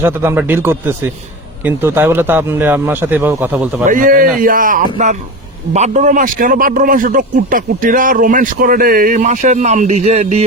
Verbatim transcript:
সাথে তো আমরা ডিল করতেছি, কিন্তু তাই বলে তো আপনি আমার সাথে এভাবে কথা বলতে পারেন না। আপনার ভাদ্র মাস কেন, ভাদ্র মাসে তো কুট্টা কুট্টিরা রোম্যান্স করে রে, এই মাসের নাম ডিজে